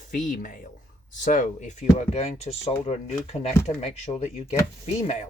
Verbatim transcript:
female. So if you are going to solder a new connector, make sure that you get female.